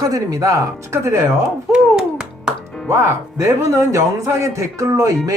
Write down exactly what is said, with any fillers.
축하드립니다. 축하드려요. 후. 와우. 네 분은 영상의 댓글로 이메일